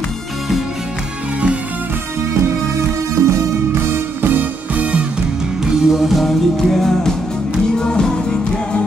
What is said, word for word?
You are Hanika, you are Hanika.